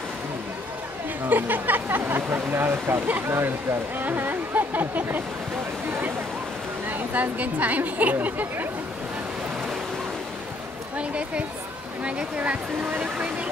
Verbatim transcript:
Oh, no. Now it's got it. Now it's got it. Uh-huh. Nice. That was good timing. Yeah. Want to go through? Want to go through rocks in the water for me?